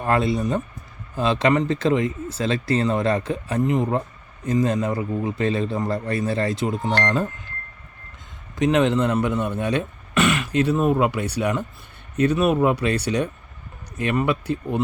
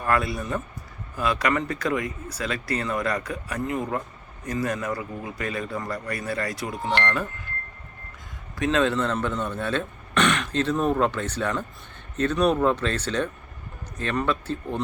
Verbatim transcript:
ആളിൽ നിന്നും comment picker വഴി സെലക്ട് ചെയ്യുന്ന ഒരാൾക്ക് അഞ്ഞൂറ് രൂപ ഇന്ന് തന്നെ അവരുടെ ഗൂഗിൾ പേയിലേക്ക് നമ്മളെ വൈകുന്നേരം അയച്ചു കൊടുക്കുന്നതാണ്. പിന്നെ വരുന്ന നമ്പർ എന്ന് പറഞ്ഞാൽ ഇരുന്നൂറ് രൂപ പ്രൈസിലാണ്. ഇരുന്നൂറ് രൂപ പ്രൈസിൽ എൺപത്തി ഒന്ന്